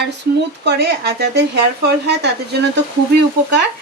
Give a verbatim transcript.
আর smooth করে, আর যাদের hair fall হয় তাদের জন্য তো খুবই উপকার।